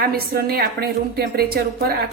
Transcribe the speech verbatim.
આ મિશ્રણને આપણે રૂમ ટેમ્પરેચર ઉપર